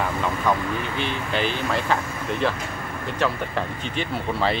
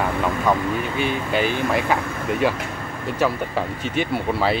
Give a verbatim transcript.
làm lòng thòng như những cái, cái máy khác, thấy chưa? Bên trong tất cả những chi tiết một con máy